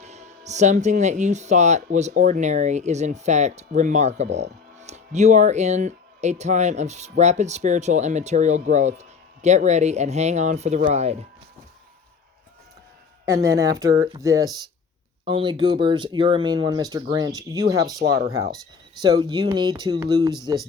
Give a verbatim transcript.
Something that you thought was ordinary is in fact remarkable. You are in a time of rapid spiritual and material growth. Get ready and hang on for the ride. And then after this, only goobers, you're a mean one, Mister Grinch. You have Slaughterhouse. So you need to lose this